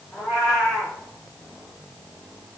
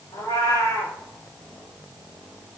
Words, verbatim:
(no speech)